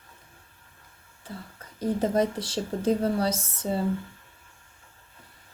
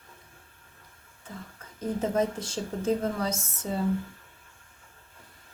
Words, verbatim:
Так, і давайте ще подивимось